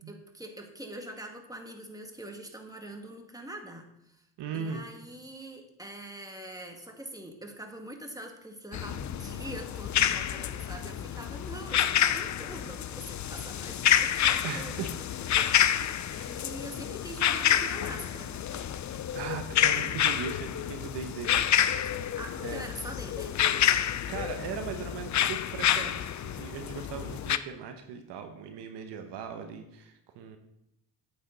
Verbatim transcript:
Eu, porque eu, porque eu jogava com amigos meus que hoje estão morando no Canadá. Hum. E aí, é... só que assim, eu ficava muito ansiosa porque eles levavam dias todos jogando, sabe? Eu ficava, não, eu não consigo passar mais tempo. E eu sempre quis jogar. Ah, eu sempre quis D e D. Ah, era só D e D. Cara, era, mas era mais um pouco, parece que era assim, a gente gostava muito de temática e tal, um meio medieval ali, com